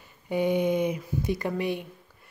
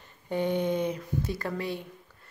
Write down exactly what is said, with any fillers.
é, fica meio